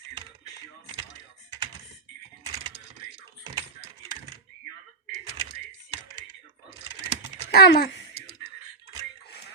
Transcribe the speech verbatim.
Tamam.